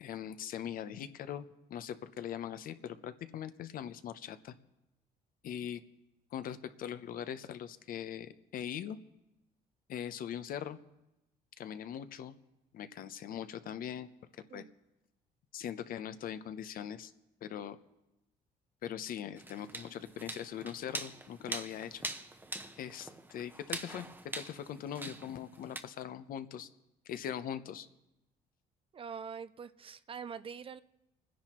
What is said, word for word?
eh, semilla de jícaro, no sé por qué le llaman así, pero prácticamente es la misma horchata. Y con respecto a los lugares a los que he ido, eh, subí un cerro, caminé mucho, me cansé mucho también, porque pues siento que no estoy en condiciones, pero, pero sí, tengo mucho la experiencia de subir un cerro, nunca lo había hecho. Este, ¿y qué tal te fue? ¿Qué tal te fue con tu novio? ¿Cómo, cómo la pasaron juntos? ¿Qué hicieron juntos? Ay, pues, además de ir al